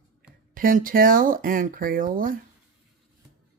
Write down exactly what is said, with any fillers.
Pentel and Crayola.